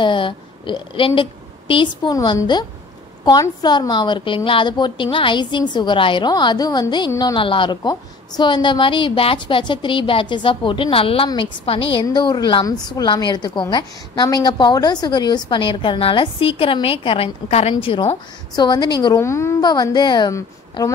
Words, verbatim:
ரெண்டு டீஸ்பூன் வந்து கார்ன்ஃப்ளவர் மாவு இருக்கு இல்லைங்களா, அது போட்டிங்கன்னா ஐசிங் சுகர் ஆயிரும், அது வந்து இன்னும் நல்லாயிருக்கும். ஸோ இந்த மாதிரி பேட்ச் பேட்சாக த்ரீ பேட்சஸாக போட்டு நல்லா மிக்ஸ் பண்ணி எந்த ஒரு லம்ஸும் இல்லாமல் எடுத்துக்கோங்க. நம்ம இங்கே பவுடர் சுகர் யூஸ் பண்ணியிருக்கிறதுனால சீக்கிரமே கரை கரைஞ்சிரும். ஸோ வந்து நீங்கள் ரொம்ப வந்து ரொம்ப